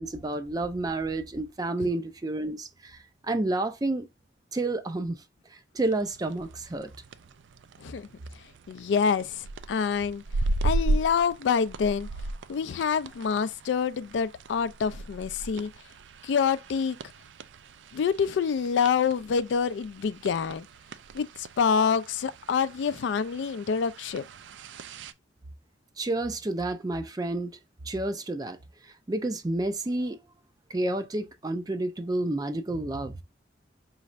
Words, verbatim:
about love marriage and family interference, and laughing till um till our stomachs hurt. Yes, and I love by then we have mastered that art of messy, chaotic, beautiful love, whether it began with sparks or a family introduction. Cheers to that, my friend. Cheers to that. Because messy, chaotic, unpredictable, magical love.